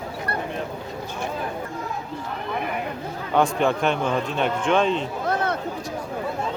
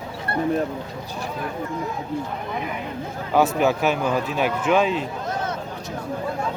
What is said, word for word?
اسب یکای مهدی نگجایی